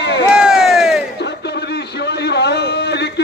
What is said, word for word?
Chhatrapati Shivaji Maharaj